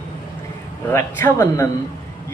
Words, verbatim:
Rakshabandhan